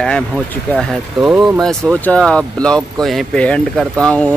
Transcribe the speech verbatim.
Time हो चुका है तो मैं सोचा ब्लॉग को यहीं पे एंड करता हूँ।